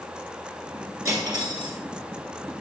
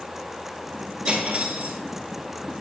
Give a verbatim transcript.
(no speech)